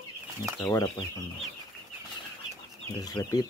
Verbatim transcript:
en esta hora, pues cuando les repito,